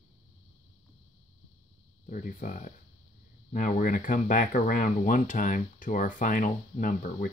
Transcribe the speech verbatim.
thirty-five. Now we're going to come back around one time to our final number, which